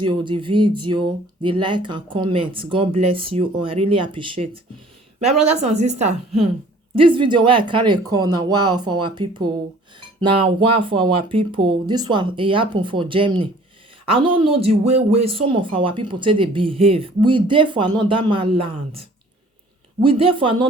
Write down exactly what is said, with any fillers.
the video, the like and comment. God bless you all. I really appreciate. My brothers and sisters, hmm, this video where I carry a call now, wow for our people. Now wow for our people. This one it happened for Germany. I don't know the way way some of our people say they behave. We there for another man land. We there for another